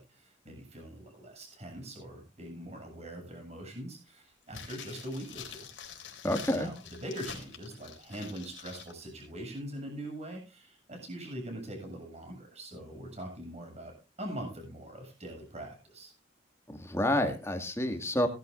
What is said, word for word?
maybe feeling a little less tense or being more aware of their emotions after just a week or two. Okay. Now, the bigger changes, like handling stressful situations in a new way, that's usually going to take a little longer. So we're talking more about a month or more of daily practice. Right, I see. So